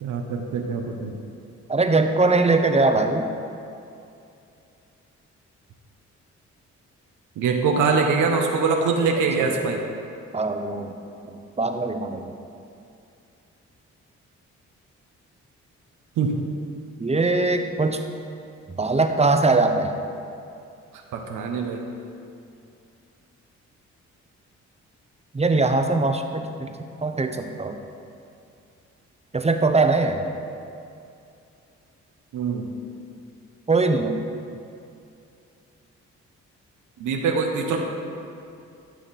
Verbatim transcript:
क्या करते क्या पता नहीं। अरे गेट को नहीं लेके गया भाई। गेट को कहाँ लेके गया? मैं उसको बोला खुद लेके गया भाई। हाँ वो बाद में दिखाऊंगा। ये कुछ बालक कहाँ से आ जाते हैं। पता नहीं भाई। यार यहाँ से मॉस्किटो फेंक सकता हूँ फेंक सकता हूँ। रिफ्लेक्ट होता है ना ये। हम्म। कोई नहीं। बी पे कोई भी तो